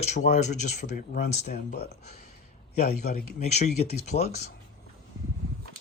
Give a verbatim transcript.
extra wires were just for the run stand, but yeah, you got to make sure you get these plugs.